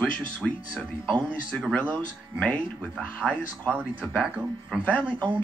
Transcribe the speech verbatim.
Swisher Sweets are the only cigarillos made with the highest quality tobacco from family-owned